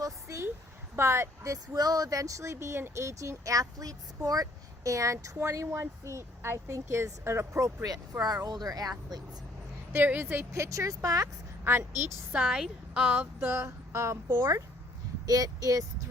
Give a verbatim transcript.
We'll see, but this will eventually be an aging athlete sport, and twenty-one feet I think is appropriate for our older athletes. There is a pitcher's box on each side of the um, board. It is